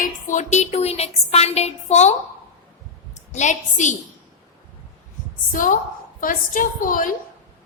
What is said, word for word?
forty-two in expanded form? Let's see. So, first of all,